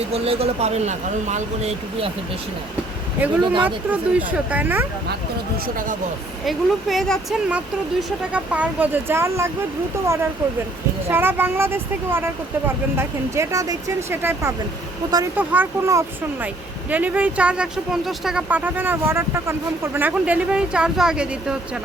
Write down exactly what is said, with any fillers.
করলে এগুলো পাবেন না, কারণ মাল করে এইটুকুই আছে, বেশি না। এগুলো মাত্র দুইশো, তাই না? মাত্র দুইশো টাকা গজ। এগুলো পেয়ে যাচ্ছেন মাত্র দুইশো টাকা পার গজে। যার লাগবে দ্রুত অর্ডার করবেন, সারা বাংলাদেশ থেকে অর্ডার করতে পারবেন। দেখেন যেটা দেখছেন সেটাই পাবেন, প্রতারিত হওয়ার কোনো অপশন নাই। ডেলিভারি চার্জ একশো পঞ্চাশ টাকা পাঠাবেন আর অর্ডারটা কনফার্ম করবেন। এখন ডেলিভারি চার্জও আগে দিতে হচ্ছে না।